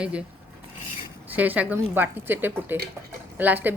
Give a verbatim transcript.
এই যে শেষ একদম বাটি চেটে পুটে লাস্টে